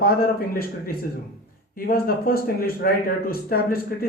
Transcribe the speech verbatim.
father of English criticism. He was the first English writer to establish criticism